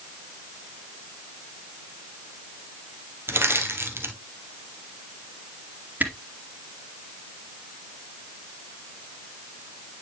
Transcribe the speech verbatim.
(no speech)